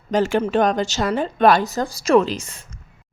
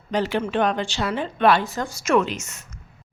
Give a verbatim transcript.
Welcome to our channel Voice of Stories.